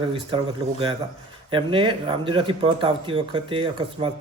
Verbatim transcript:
વિસ્તારો લોકો ગયા હતા. એમને રામદેવરાથી પરત આવતી વખતે અકસ્માત